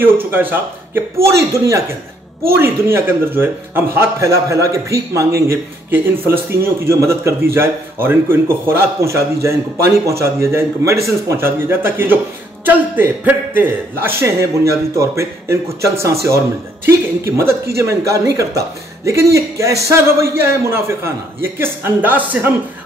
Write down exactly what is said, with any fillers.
हो चुका है साहब कि पूरी दुनिया के अंदर पूरी दुनिया के अंदर जो है हम हाथ फैला फैला के भीख मांगेंगे कि इन फलस्तीनियों की जो मदद कर दी जाए और इनको इनको खुराक पहुंचा दी जाए, इनको पानी पहुंचा दिया जाए, इनको मेडिसिन पहुंचा दिया जाए, ताकि जो चलते फिरते लाशें हैं बुनियादी तौर पे इनको चंद सांसें और मिल जाए। ठीक है, इनकी मदद कीजिए, मैं इनकार नहीं करता, लेकिन ये कैसा रवैया है मुनाफिकाना, ये किस अंदाज से हम